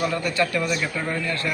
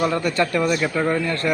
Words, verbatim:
রাতে চারটে বাজে গ্রেপ্তার করে নিয়ে আসে।